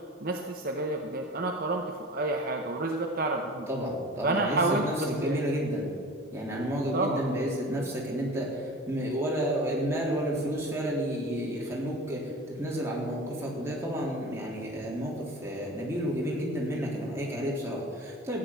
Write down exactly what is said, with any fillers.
ناس لسه جايه جداد، انا كرامتي فوق اي حاجه والناس جت تعرف عني. طبعًا، فانا طبعًا، عزّة حاولت نَفْس جميلة جدًا، يعني أنا معجب جدًا طبعا بعزّة نَفْسك إن أنت م ولا المال ولا الفلوس فعلًا ي ي يخلّوك تتنازل عن مواقفك، وده طبعًا يعني آآ موقف آه، نبيل وجميل جدًا منّك، أنا باحييك عليه بصراحة. طيب